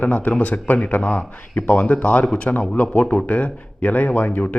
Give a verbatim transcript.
நான் திரும்ப செட் பண்ணிட்டேன்னா இப்போ வந்து தார் குச்சா நான் உள்ளே போட்டு விட்டு இலையை வாங்கி விட்டு